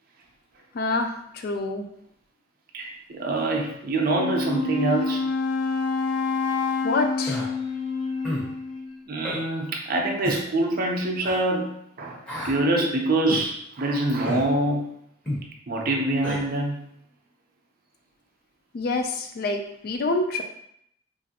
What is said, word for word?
Ah, true. Uh, you know, there's something else. What? Mm, I think the school friendships are curious because there is no motive behind them. Yes, like we don't